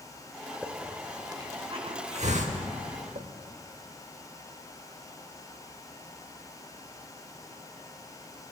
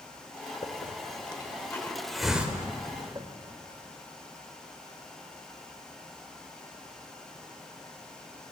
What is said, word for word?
(no speech)